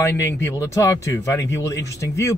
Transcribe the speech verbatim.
finding people to talk to, finding people with interesting viewpoints.